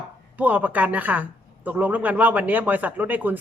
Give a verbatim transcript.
ผู้เอาประกันนะคะตกลงร่วมกันว่าวันนี้บริษัทลดให้คุณ